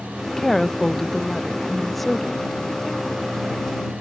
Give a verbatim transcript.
Kara folded the letter and inserted it.